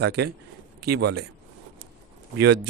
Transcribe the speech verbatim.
তাকে কি বলে? বৃহৎ